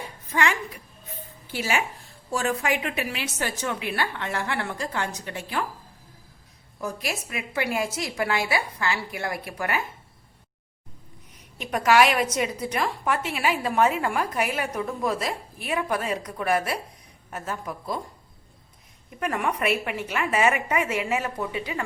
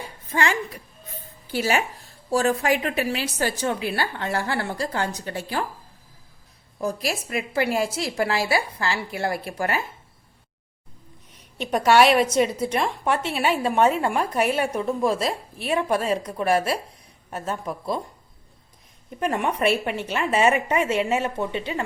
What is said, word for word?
Fan கீழே ஒரு five to ten minutes வச்சோம் அப்படின்னா அழகாக நமக்கு காஞ்சி கிடைக்கும். ஓகே, ஸ்ப்ரெட் பண்ணியாச்சு. இப்போ நான் இதை ஃபேன் கீழே வைக்க போகிறேன். இப்போ காய வச்சு எடுத்துட்டோம். பார்த்தீங்கன்னா இந்த மாதிரி நம்ம கையில் தொடும்போது ஈரப்பதம் இருக்கக்கூடாது, அதுதான் பக்கம். இப்போ நம்ம ஃப்ரை பண்ணிக்கலாம். டைரெக்டாக இதை எண்ணெயில் போட்டுட்டு நம்ம